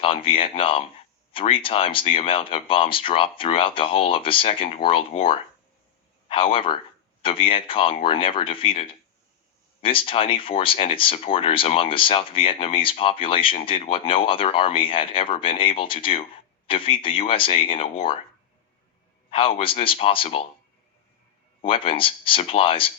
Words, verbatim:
on Vietnam, three times the amount of bombs dropped throughout the whole of the Second World War. However, the Viet Cong were never defeated. This tiny force and its supporters among the South Vietnamese population did what no other army had ever been able to do: defeat the U S A in a war. How was this possible? Weapons, supplies,